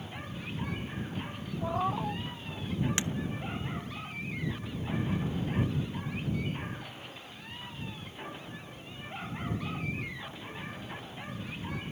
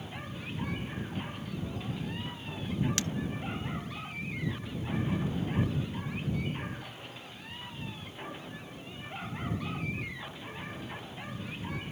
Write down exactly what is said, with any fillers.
(no speech)